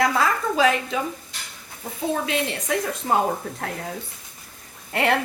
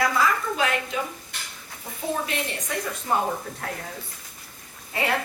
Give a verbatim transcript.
I microwaved them for four minutes. These are smaller potatoes. And